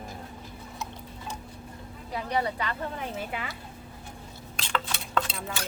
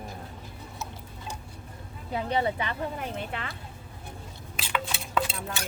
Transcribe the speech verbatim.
อย่างเดียวเหรอจ๊ะเพิ่มอะไรอีกไหมจ๊ะตามเรา